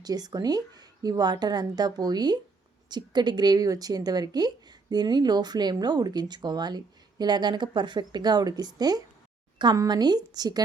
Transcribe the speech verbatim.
చేసుకొని ఈ వాటర్ అంతా పోయి చిక్కటి గ్రేవీ వచ్చేంతవరకు దీనిని లో ఫ్లేమ్లో ఉడికించుకోవాలి. ఇలా కనుక పర్ఫెక్ట్గా ఉడికిస్తే కమ్మని చికెన్